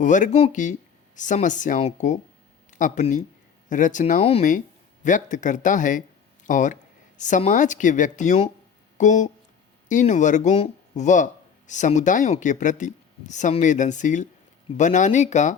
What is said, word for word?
वर्गों की समस्याओं को अपनी रचनाओं में व्यक्त करता है और समाज के व्यक्तियों को इन वर्गों व समुदायों के प्रति संवेदनशील बनाने का